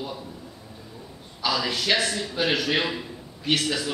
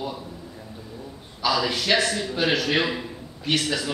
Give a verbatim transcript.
Але ще світ пережив після